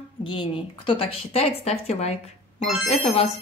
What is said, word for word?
гений. Кто так считает, ставьте лайк. Может, это вас